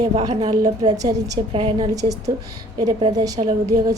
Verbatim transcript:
వాహనాల్లో ప్రచారించే ప్రయాణాలు చేస్తూ వేరే ప్రదేశాల ఉద్యోగ